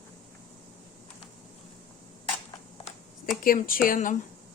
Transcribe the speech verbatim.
Таким чином.